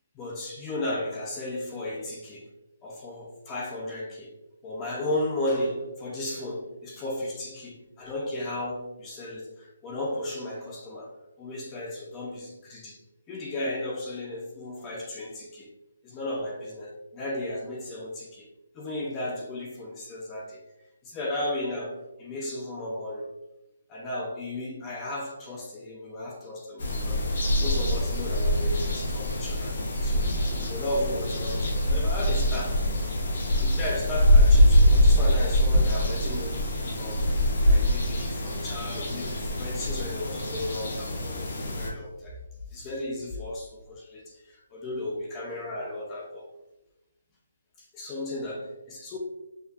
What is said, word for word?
But you now you can sell it for eighty k or for five hundred k. But my own money for this phone is four fifty k. I don't care how you sell it, but don't pursue my customer. Always try to don't be greedy. If the guy end up selling a phone five twenty k, it's none of my business. That day he has made seventy k. Even if that's the only phone he sells that day. You see that that way now he makes even more money. And now he will, I have trust in him, we will have trust in him because both of us know that we're going to this professionally. So we will not want to rush. But if I have a staff, if there is staff can cheat, but this one now is someone that I've already known from like maybe from child, maybe from since when it was going on, I've known him for a very long time. It's very easy for us to calculate, although there will be camera and all that, but it's something that is so